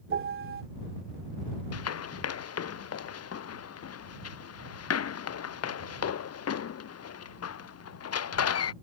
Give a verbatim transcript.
(no speech)